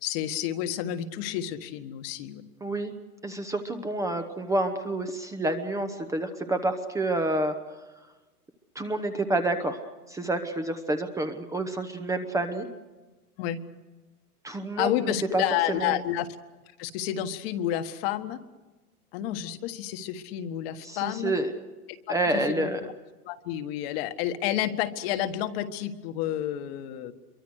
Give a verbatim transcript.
C'est c'est ouais, ça m'avait touché ce film aussi, ouais. Oui et c'est surtout bon, heu, qu'on voit un peu aussi la nuance, c'est-à-dire que c'est pas parce que, heu, tout le monde n'était pas d'accord. C'est ça que je veux dire, c'est-à-dire qu'au sein d'une même famille Ouais. tout le Ah monde oui, parce n'était que pas la la forcément la f parce que c'est dans ce film où la femme ah non, je sais pas si c'est ce film où la Si femme c'est est pas tout à fait elle, d'accord avec heu son mari, oui, elle a elle elle empathie elle a de l'empathie pour, heu